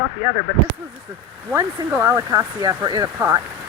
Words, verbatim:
off the other, but this was just a, one single Alocasia for in a pot.